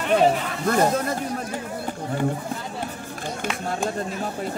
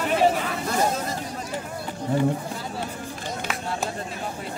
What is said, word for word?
hello